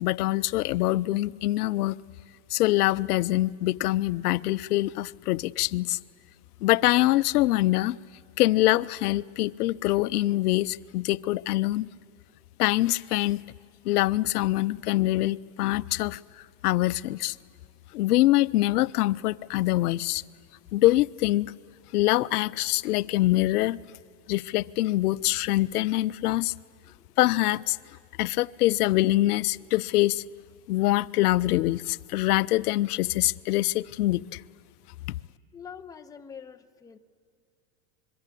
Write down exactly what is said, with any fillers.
but also about doing inner work so love doesn't become a battlefield of projections. But I also wonder, can love help people grow in ways they could alone? Time spent loving someone can reveal parts of ourselves we might never comfort otherwise. Do you think love acts like a mirror, reflecting both strength and flaws? Perhaps affect is a willingness to face what love reveals rather than resist, resisting it. Love as a mirror feel